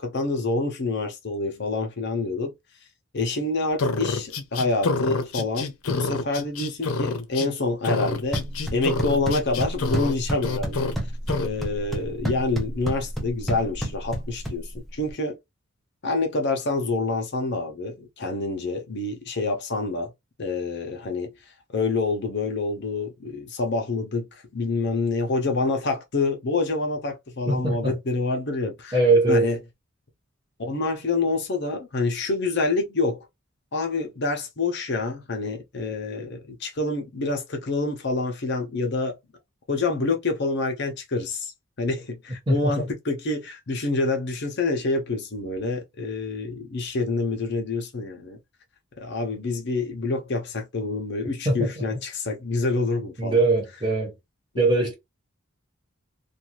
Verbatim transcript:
hakikaten de zormuş üniversite olayı falan filan diyorduk. E şimdi artık iş hayatı falan. Bu sefer de diyorsun ki en son herhalde emekli olana kadar bunu diyeceğim herhalde. Ee, yani üniversitede güzelmiş, rahatmış diyorsun. Çünkü her ne kadar sen zorlansan da abi kendince bir şey yapsan da e, hani öyle oldu böyle oldu sabahladık bilmem ne hoca bana taktı bu hoca bana taktı falan muhabbetleri vardır ya. Evet, böyle evet. Onlar filan olsa da hani şu güzellik yok. Abi ders boş ya hani e, çıkalım biraz takılalım falan filan ya da hocam blok yapalım erken çıkarız. Hani bu mantıktaki düşünceler düşünsene şey yapıyorsun böyle e, iş yerinde müdürüne diyorsun yani. E, abi biz bir blok yapsak da bunun böyle üç gibi falan çıksak güzel olur mu falan. Değil mi? Değil mi? Ya da işte